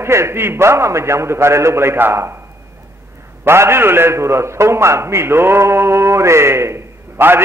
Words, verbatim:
ဖြစ်စီဘာမှမကြံဘူးတခါတည်းလုတ်ပလိုက်တာဘာဖြစ်လို့လဲဆိုတော့ဆုံးမမိလို့တဲ့